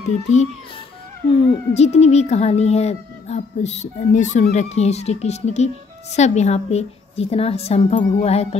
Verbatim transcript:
थी। जितनी भी कहानी है आपने सुन रखी है श्री कृष्ण की, सब यहाँ पे जितना संभव हुआ है